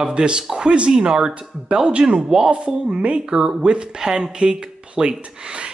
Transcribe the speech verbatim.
of this Cuisinart Belgian waffle maker with pancake plate.